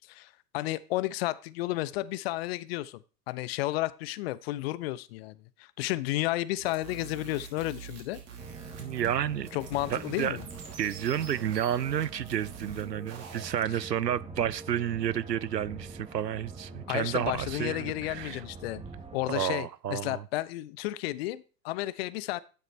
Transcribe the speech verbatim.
Hani on iki saatlik yolu mesela bir saniyede gidiyorsun. Hani şey olarak düşünme, full durmuyorsun yani. Düşün, dünyayı bir saniyede gezebiliyorsun, öyle düşün bir de. Yani Çok mantıklı değil ya, mi? geziyorsun da ne anlıyorsun ki gezdiğinden, hani bir saniye sonra başladığın yere geri gelmişsin falan, hiç Hayır kendi işte ha başladığın şey. yere geri gelmeyeceksin işte. Orada şey, Aha. mesela ben Türkiye'deyim, Amerika'ya bir saat